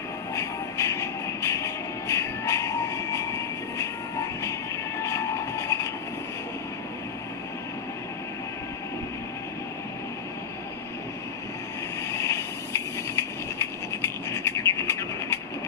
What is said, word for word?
(no speech)